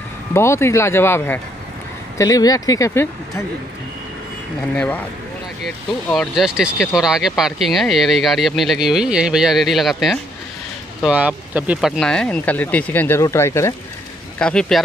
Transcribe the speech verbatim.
बहुत ही लाजवाब है। चलिए भैया ठीक है फिर, धन्यवाद। गेट टू और जस्ट इसके थोड़ा आगे पार्किंग है। ये रही गाड़ी अपनी लगी हुई, यही भैया रेडी लगाते हैं। तो आप जब भी पटना है इनका लिट्टी चिकन ज़रूर ट्राई करें, काफ़ी प्यारा